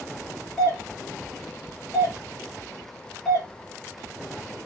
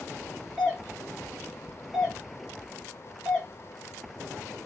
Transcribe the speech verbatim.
(no speech)